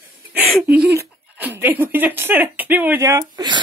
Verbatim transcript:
देखो जब से रखी हो जा